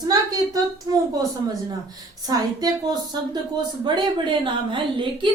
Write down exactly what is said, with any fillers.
रचना के तत्वों को समझना। साहित्य कोश, शब्द कोश बड़े बड़े नाम हैं, लेकिन